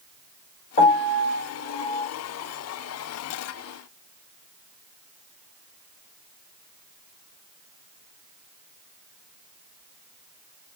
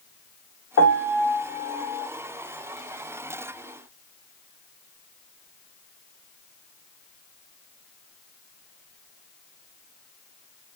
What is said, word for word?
(no speech)